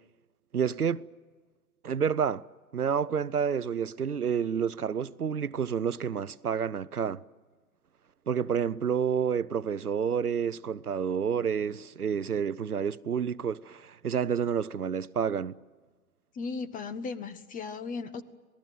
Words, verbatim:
Y es que es verdad, me he dado cuenta de eso, y es que el- el- los cargos públicos son los que más pagan acá. Porque, por ejemplo, eh, profesores, contadores, eh, se- funcionarios públicos, esa gente son los que más les pagan. Sí, pagan demasiado bien.